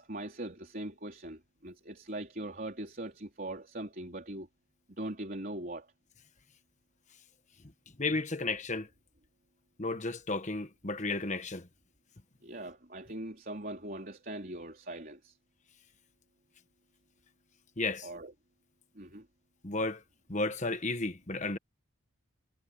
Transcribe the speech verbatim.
myself the same question. Means it's like your heart is searching for something, but you don't even know what. Maybe it's a connection, not just talking, but real connection. Yeah, I think someone who understand your silence Yes, or. Mhm. word, words are easy, but under